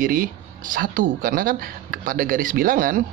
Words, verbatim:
kiri satu, karena kan pada garis bilangan